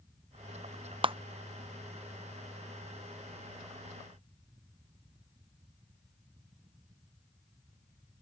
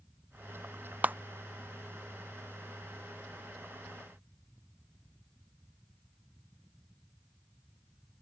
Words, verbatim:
(no speech)